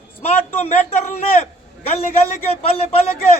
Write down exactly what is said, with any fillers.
smart మీటర్లని గల్లి గల్లికి పల్లె పల్లెకి